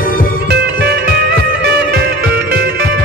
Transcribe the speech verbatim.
(no speech)